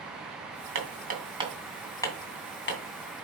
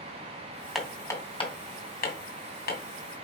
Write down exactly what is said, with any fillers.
(no speech)